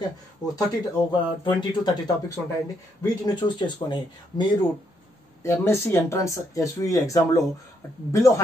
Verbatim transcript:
Okay, thirty ఒక twenty to thirty topics ఉంటాయండి. వీటిని చూస్ చేసుకొని మీరు ఎంఎస్సి ఎంట్రన్స్ ఎస్విఈ ఎగ్జామ్లో బిలో